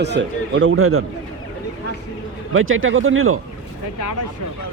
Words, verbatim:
ওটা উঠাই দেন ভাই। চারটা কত নিল?